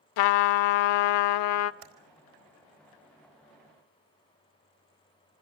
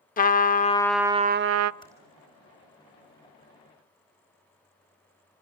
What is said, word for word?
(no speech)